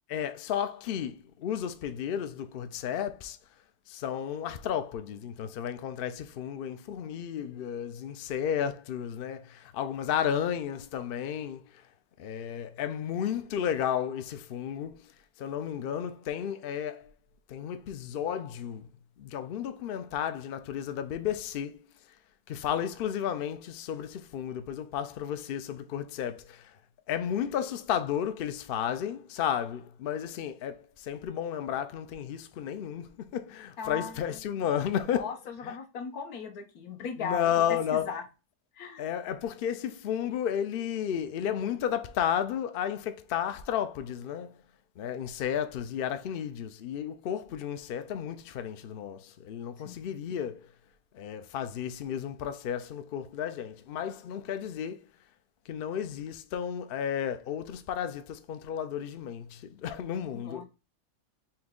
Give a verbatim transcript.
É, só que os hospedeiros do Cordyceps são artrópodes, então você vai encontrar esse fungo em formigas, insetos, né? Algumas aranhas também. É, é muito legal esse fungo. Se eu não me engano, tem, é, tem um episódio de algum documentário de natureza da B B C que fala exclusivamente sobre esse fungo. Depois eu passo para você sobre o Cordyceps. É muito assustador o que eles fazem, sabe? Mas, assim, é sempre bom lembrar que não tem risco nenhum ah, para a espécie humana. Nossa, eu já tava ficando com medo aqui. Obrigada por pesquisar. Não. É, é porque esse fungo, ele, ele é muito adaptado a infectar artrópodes, né? né? Insetos e aracnídeos. E o corpo de um inseto é muito diferente do nosso. Ele não conseguiria é, fazer esse mesmo processo no corpo da gente. Mas não quer dizer que não existam é, outros parasitas controladores de mente no mundo.